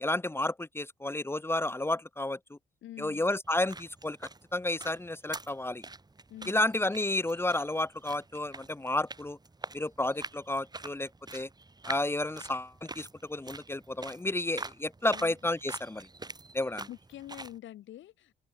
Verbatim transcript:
ఎలాంటి మార్పులు చేసుకోవాలి? రోజువారీ అలవాట్లు కావచ్చు, ఎవ హ్మ్. ఎవరి సాయం తీసుకోవాలి? ఖచ్చితంగా ఈసారి నేను సెలెక్ట్ అవ్వాలి. హ్మ్. ఇలాంటివన్నీ రోజువారీ అలవాట్లు కావచ్చు, అంటే మార్పులు మీరు ప్రాజెక్ట్‌లో కావచ్చు, లేకపోతే ఆహ్, ఎవరైనా సహాయం తీసుకుంటే కొద్దిగా ముందుకెళ్ళిపోతామా? మీరు ఎ ఎట్లా హ్మ్. ప్రయత్నాలు చేశారు మరి లేవడానికి? ముఖ్యంగా ఏంటంటే